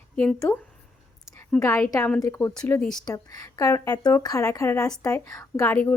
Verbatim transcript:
কিন্তু গাড়িটা আমাদের করছিল ডিস্টার্ব, কারণ এত খাড়া খাড়া রাস্তায় গাড়িগুলো